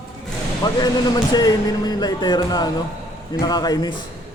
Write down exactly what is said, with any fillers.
Pag ano naman siya, hindi naman yung lightera na ano, yung nakakainis.